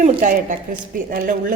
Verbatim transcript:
മിഠായി കേട്ടോ, ക്രിസ്പി, നല്ല ഉള്ള